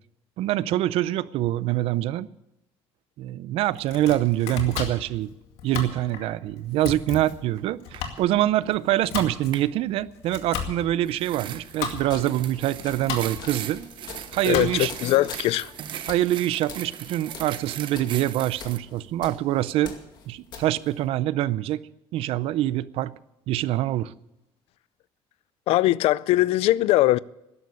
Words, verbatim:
Bunların çoluğu çocuğu yoktu bu Mehmet amcanın. E, ne yapacağım evladım diyor, ben bu kadar şeyi, yirmi tane daireyi. Yazık günah diyordu. O zamanlar tabii paylaşmamıştı niyetini de. Demek aklında böyle bir şey varmış. Belki biraz da bu müteahhitlerden dolayı kızdı. Hayırlı evet, çok iş, güzel fikir. Hayırlı bir iş yapmış. Bütün arsasını belediyeye bağışlamış dostum. Artık orası taş beton haline dönmeyecek. İnşallah iyi bir park, yeşil alan olur. Abi takdir edilecek bir davranış.